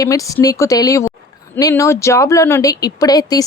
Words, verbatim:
Limits నీకు తెలియవు. నిన్ను జాబ్లో నుండి ఇప్పుడే తీసి